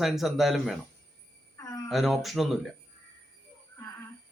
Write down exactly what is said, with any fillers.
Science എന്തായാലും വേണം, അതിന് ഓപ്ഷനൊന്നുമില്ല.